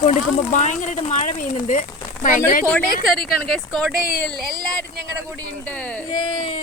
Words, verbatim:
കൊണ്ടിരിക്കുമ്പോ ഭയങ്കരമായിട്ട് മഴ പെയ്യുന്നുണ്ട്. കോടയിൽ കയറിക്കാണ് ഗൈസ്. കോടയിൽ എല്ലാരും ഞങ്ങളുടെ കൂടെ ഉണ്ട്.